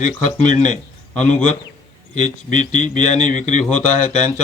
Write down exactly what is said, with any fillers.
हे खत मिळणे अनुगत एच बी टी बियाणे विक्री होत आहे त्यांच्या